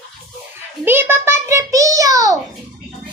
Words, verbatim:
¡Viva Padre Pío!